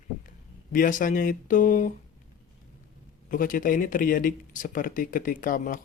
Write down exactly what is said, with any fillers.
Biasanya itu duka cita ini terjadi seperti ketika melakukan